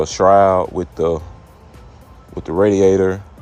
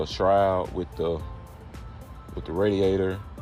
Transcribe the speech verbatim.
a shroud with the with the radiator